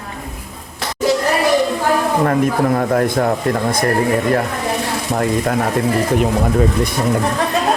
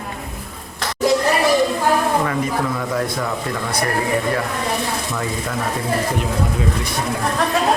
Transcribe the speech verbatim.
Nandito na nga tayo sa pinakang selling area. Makikita natin dito yung mga dwebless yung nag